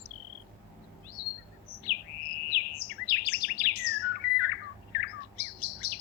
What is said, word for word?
(no speech)